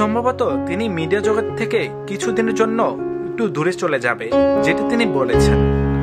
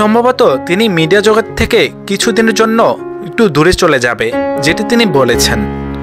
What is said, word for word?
সম্ভবত তিনি মিডিয়া জগৎ থেকে কিছুদিনের জন্য একটু দূরে চলে যাবে, যেটি তিনি বলেছেন।